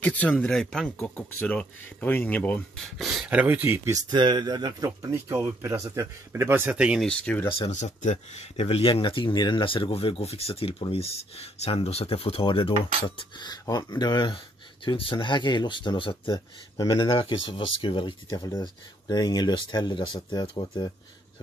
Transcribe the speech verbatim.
Vilket sönder i pannkak också då. Det var ju inget bra. Ja, det var ju typiskt. Den knoppen gick av uppe där. Så att jag, men det är bara att sätta in i skruvar sen. Så att det är väl gängat in i den där. Så det går, går att fixa till på något vis. Sen då så att jag får ta det då. Så att ja, det var tror inte sådana här grejer lossnade då. Så att, men, men den här verkar ju vara skruvad riktigt i alla fall. Det, det är ingen löst heller där. Så att jag tror att det